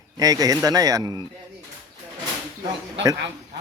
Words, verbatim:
ไงก็เห็นแต่ในอันเห็น